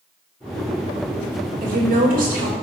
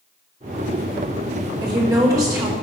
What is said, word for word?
Have you noticed how